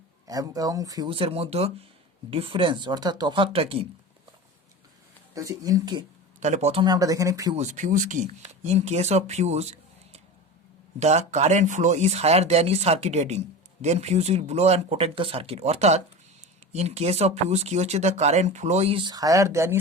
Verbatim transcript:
এবং ফিউজের মধ্যে ডিফারেন্স অর্থাৎ তফাৎটা কি? হচ্ছে ইন কে তাহলে প্রথমে আমরা দেখে নিই ফিউজ। ফিউজ কি? In case of fuse the current flow is higher than is circuit rating, then fuse will blow and protect the circuit. অর্থাৎ ইন কেস অফ ফিউজ কি হচ্ছে? The current flow is higher than is